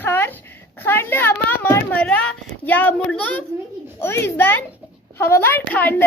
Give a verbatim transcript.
Kar, karlı ama Marmara yağmurlu. O yüzden havalar karlı.